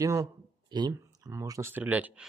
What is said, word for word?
кинул, и можно стрелять.